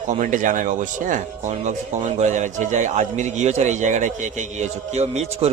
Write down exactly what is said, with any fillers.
কমেন্টে জানাবে অবশ্যই, হ্যাঁ কমেন্ট বক্সে কমেন্ট করে যাবে যে জায়গায় আজমির গিয়েছো আর এই জায়গাটায় কে কে গিয়েছো, কেউ মিস করবে